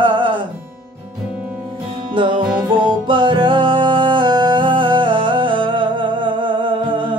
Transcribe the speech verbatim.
Não vou parar.